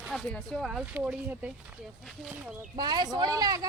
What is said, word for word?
આ ભેંસો હાલ છોડી હતી બાય છોડી લાગે